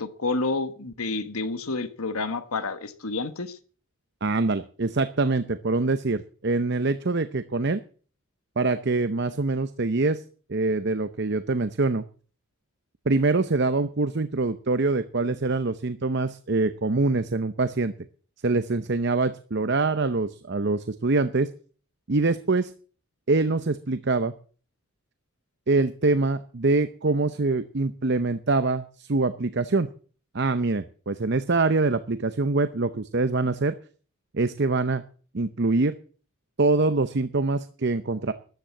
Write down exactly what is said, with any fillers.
protocolo de, de uso del programa para estudiantes. Ándale, exactamente, por un decir, en el hecho de que con él, para que más o menos te guíes eh, de lo que yo te menciono, primero se daba un curso introductorio de cuáles eran los síntomas eh, comunes en un paciente. Se les enseñaba a explorar a los, a los estudiantes y después él nos explicaba el tema de cómo se implementaba su aplicación. Ah, miren, pues en esta área de la aplicación web lo que ustedes van a hacer es que van a incluir todos los síntomas que encontramos